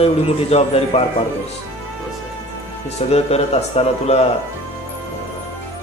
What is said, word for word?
एवढी मोठी जबाबदारी पार पाडतोस, हे सगळं करत असताना तुला